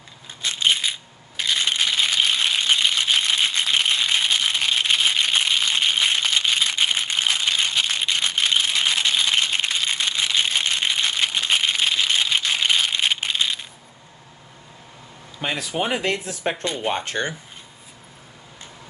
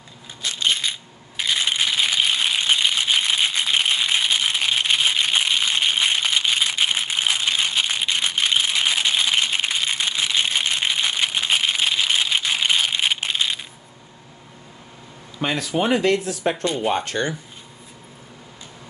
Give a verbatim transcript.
Minus one evades the Spectral Watcher.